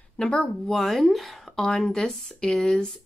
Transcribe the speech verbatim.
Number one on this is